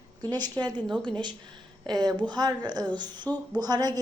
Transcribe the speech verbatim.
Güneş geldiğinde o güneş e, buhar, e, su buhara